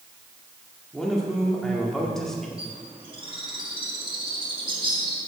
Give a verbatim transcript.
one of whom I am about to speak.